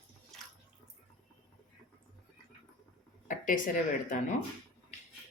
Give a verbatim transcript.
అట్టేసరే పెడతాను.